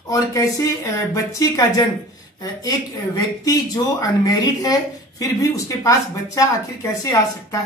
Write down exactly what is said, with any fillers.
और कैसे बच्चे का जन्म एक व्यक्ति जो अनमैरिड है फिर भी उसके पास बच्चा आखिर कैसे आ सकता है।